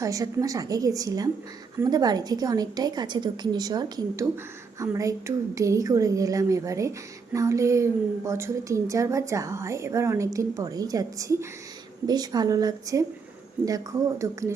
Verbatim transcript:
ছয় সাত মাস আগে গেছিলাম। আমাদের বাড়ি থেকে অনেকটাই কাছে দক্ষিণেশ্বর, কিন্তু আমরা একটু দেরি করে গেলাম এবারে, নাহলে বছরে তিন চারবার যাওয়া হয়, এবার অনেক দিন পরেই যাচ্ছি। বেশ ভালো লাগছে। দেখো দক্ষিণেশ্বর